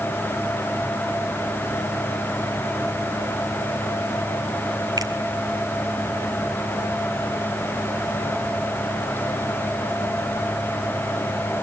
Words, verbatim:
(no speech)